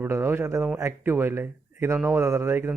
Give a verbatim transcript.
एवढं राहू शकता एकदम ॲक्टिव्ह व्हायला आहे, एकदम नव्वद हजाराचा एकदम